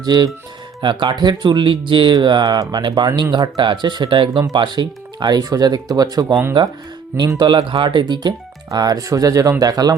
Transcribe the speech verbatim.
যে কাঠের চুল্লির যে মানে বার্নিং ঘাটটা আছে সেটা একদম পাশেই। আর এই সোজা দেখতে পাচ্ছ গঙ্গা, নিমতলা ঘাট এদিকে। আর সোজা যেরকম দেখালাম